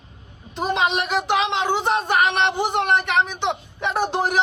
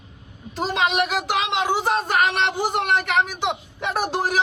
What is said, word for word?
তোমার লাগে তো আমার রোজা জানা বুঝো না আমি তো এটা